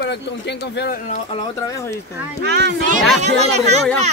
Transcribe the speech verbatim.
Pero ¿con quién confiaron la, la otra vez, oíste? Ah, no. Ah, sí, ya, ya, ya, ya.